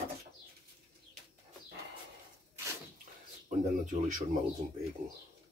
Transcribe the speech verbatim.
Und dann natürlich schon Maus und Bacon.